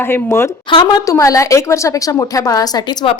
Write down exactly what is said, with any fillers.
आहे मध. हा मध तुम्हाला एक वर्षापेक्षा मोठ्या बाळासाठीच वापर